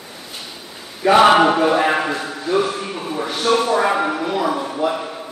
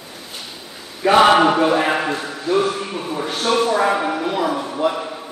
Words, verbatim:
God will go after those people who are so far out of the norms of what